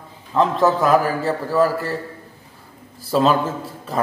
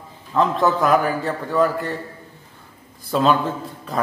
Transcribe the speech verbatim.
हम सब सहारा इंडिया परिवार के समर्पित